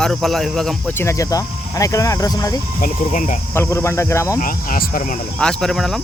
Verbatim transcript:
ఆరు పళ్ళ విభాగం వచ్చిన జత అన్న. ఇక్కడ అడ్రస్ ఉన్నది పలుకురుబండ పలుకురుబండ గ్రామం ఆస్పరి మండలం ఆస్పరి మండలం